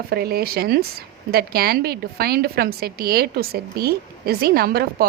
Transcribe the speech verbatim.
of relations that can be defined from set A to set B is the number of